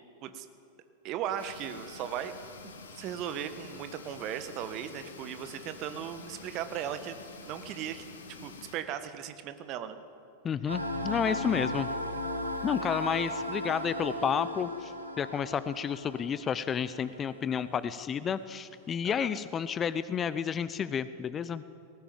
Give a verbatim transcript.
putz, eu acho que só vai se resolver com muita conversa, talvez, né? Tipo, e você tentando explicar pra ela que não queria que, tipo, despertasse aquele sentimento nela, né? Uhum. Não, é isso mesmo. Não, cara, mas obrigado aí pelo papo. Queria conversar contigo sobre isso. Acho que a gente sempre tem uma opinião parecida. E é isso. Quando estiver livre, me avisa, a gente se vê, beleza?